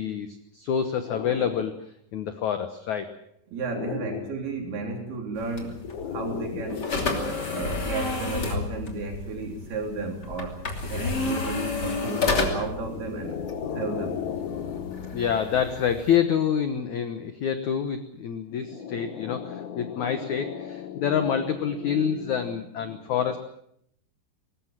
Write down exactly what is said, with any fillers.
sources available in the forest, right? Yeah, they have actually managed to learn how they can uh, catch them and how can they actually sell them, or they can actually produce materials out of them and sell them. Yeah, that's right. Here too, in in here too, with in this state, you know, with my state, there are multiple hills and and forest